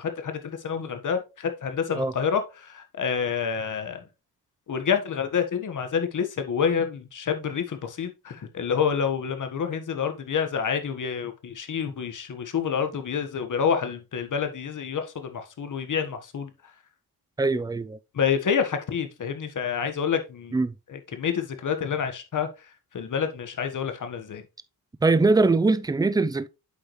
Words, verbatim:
خدت لحد تالتة ثانوي في الغردقة، خدت هندسة في آه. القاهرة آآ ورجعت الغردقة تاني، ومع ذلك لسه جوايا الشاب الريفي البسيط اللي هو لو لمّا بيروح ينزل الأرض بيعزق عادي وبي وبيشيل وبيش وبيشوف الأرض وبيزق وبيروّح الب البلد يز يحصد المحصول ويبيع المحصول. أيوه، أيوه. ما فيّا الحاجتين فاهمني، فعايز أقول لك م إمم. كمية الذكريات اللي أنا عِشتها في البلد مش عايز أقول لك عاملة إزاي. طيب نقدر نقول كمية الذك